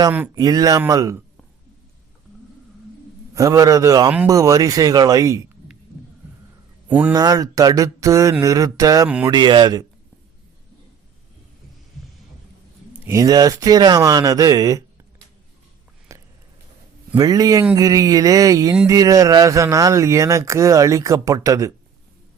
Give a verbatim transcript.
இல்லாமல் அவரது அம்பு வரிசைகளை உன்னால் தடுத்து நிறுத்த முடியாது. இந்த அஸ்திரமானது வெள்ளியங்கிரியிலே இந்திரராசனால் எனக்கு அளிக்கப்பட்டது.